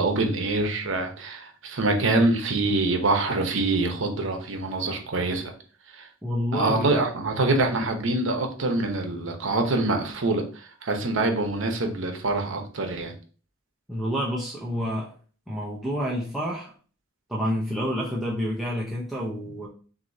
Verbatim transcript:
open air آه، في مكان فيه بحر فيه خضرة فيه مناظر كويسة. والله أعتقد أعتقد إحنا حابين ده أكتر من القاعات المقفولة. حاسس إن ده هيبقى مناسب للفرح أكتر يعني. والله بص، هو موضوع الفرح طبعا في الاول والاخر ده بيرجع لك انت و...